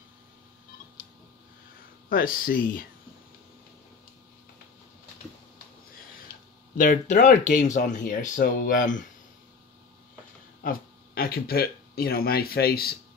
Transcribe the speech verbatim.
Let's see. There, there are games on here, so um, I've, I can put, you know, my face